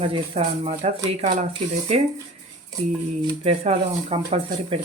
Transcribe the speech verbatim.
చేస్తారనమాట. శ్రీకాళహస్తిలో అయితే ఈ ప్రసాదం కంపల్సరీ పెడతారు.